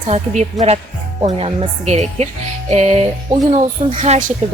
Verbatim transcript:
takibi yapılarak oynanması gerekir. E, oyun olsun, her şekilde